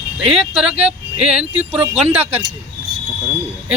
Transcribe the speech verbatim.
एक तरह के ये एंटी प्रोपेगेंडा करके